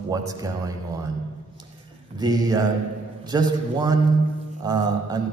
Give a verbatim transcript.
what's going on. The uh, just one uh,